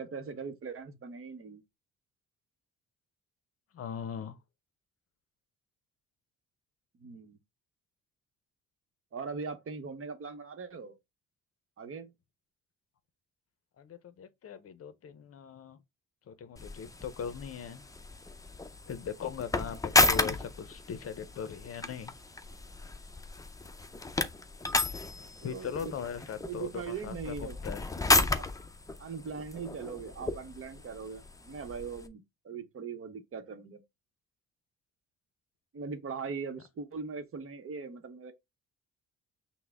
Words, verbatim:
तो ऐसे कभी प्लान्स बने ही नहीं। हाँ। हम्म। और अभी आप कहीं घूमने का प्लान बना रहे हो आगे? आगे तो देखते हैं, अभी दो तीन छोटी मोटी ट्रिप तो करनी है, फिर देखूंगा कहाँ पे करूँ, ऐसा कुछ डिसाइडेड तो है नहीं। भी चलो ना ऐसा तो दोनों साथ में घूमते हैं। अनप्लान्ड ही चलोगे आप? अनप्लान्ड करोगे? मैं भाई वो अभी थोड़ी वो दिक्कत है मुझे, मेरी पढ़ाई अब स्कूल मेरे खुलने ये मतलब मेरे